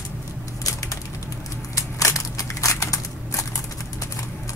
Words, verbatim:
(no speech)